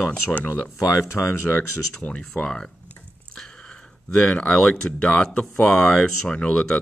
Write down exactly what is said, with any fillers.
So I know that five times x is twenty-five. Then I like to dot the five, so I know that that's